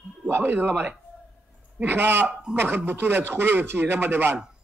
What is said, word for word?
waxba idin lama leh ninkaa markaad butudaad kulada tiina ma dhibaan